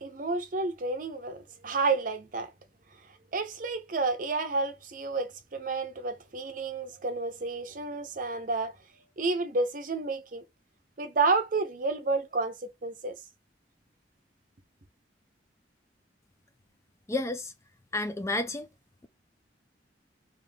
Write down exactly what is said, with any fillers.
Emotional training wheels. I like that. It's like uh, A I helps you experiment with feelings, conversations, and uh, even decision making without the real world consequences. Yes, and imagine